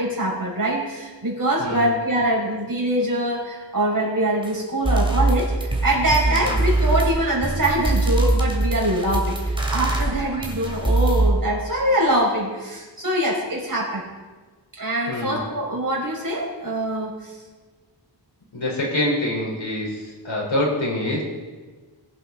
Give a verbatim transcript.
it's happened, right? Because when we are a teenager or when we are in school or college, at that time we don't even understand the joke, but we are laughing. After that, we do, oh, that's why we are laughing. So yes, it's happened. And first, Hmm. what you say? Uh, The second thing is, uh, third thing is,